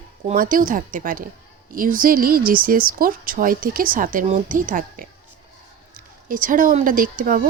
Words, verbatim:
কমাতেও থাকতে পারে। Usually GCS score ছয় থেকে সাতের মধ্যেই থাকবে। এছাড়াও আমরা দেখতে পাবো